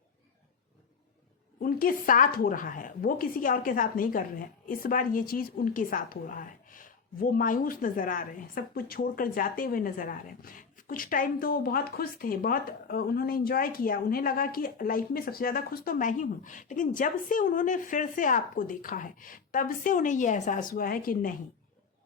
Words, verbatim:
उनके साथ हो रहा है, वो किसी के और के साथ नहीं कर रहे हैं। इस बार ये चीज़ उनके साथ हो रहा है। वो मायूस नज़र आ रहे हैं, सब कुछ छोड़कर जाते हुए नज़र आ रहे हैं। कुछ टाइम तो बहुत खुश थे, बहुत उन्होंने एंजॉय किया, उन्हें लगा कि लाइफ में सबसे ज़्यादा खुश तो मैं ही हूँ। लेकिन जब से उन्होंने फिर से आपको देखा है, तब से उन्हें ये एहसास हुआ है कि नहीं,